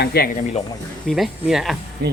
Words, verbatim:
กลางแจ้งก็จะมีหลงมามีไหมมีไหนอ่ะ